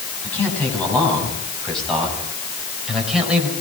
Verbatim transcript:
I can't take him along, Chris thought, and I can't leave